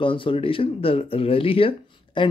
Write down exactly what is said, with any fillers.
consolidation, the rally here, and